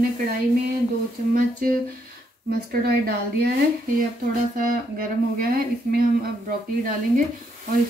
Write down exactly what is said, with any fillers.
मैंने कढ़ाई में दो चम्मच मस्टर्ड ऑयल डाल दिया है। ये अब थोड़ा सा गर्म हो गया है। इसमें हम अब ब्रोकली डालेंगे और